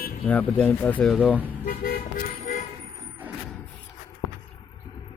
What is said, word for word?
यहाँ पे અહીં પાસે હતો